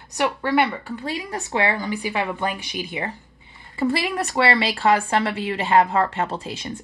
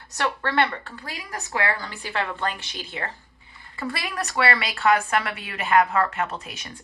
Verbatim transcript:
So remember, completing the square, let me see if I have a blank sheet here. Completing the square may cause some of you to have heart palpitations.